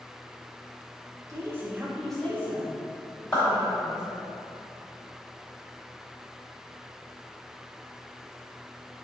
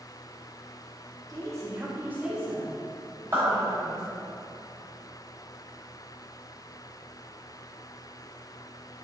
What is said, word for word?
Daisy, how can you say so? He told her himself.